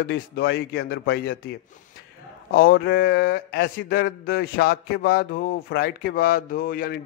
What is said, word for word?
इस दवाई के अंदर पाई जाती है। और ऐसी दर्द शाक के बाद हो, फ्राइड के बाद हो, यानी